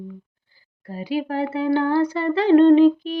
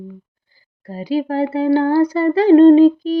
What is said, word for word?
కరివదనా సదనునికి